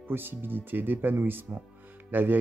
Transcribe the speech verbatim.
possibilités d'épanouissement, la vérité